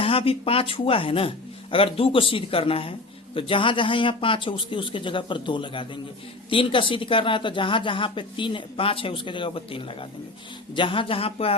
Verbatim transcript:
यहाँ भी पांच हुआ है ना, अगर दो को सिद्ध करना है तो जहां जहां यहाँ पांच है उसके उसके जगह पर दो लगा देंगे। तीन का सिद्ध करना है तो जहां जहां पे तीन पांच है उसके जगह पर तीन लगा देंगे। जहां जहां पर